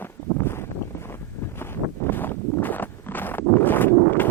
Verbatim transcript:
(no speech)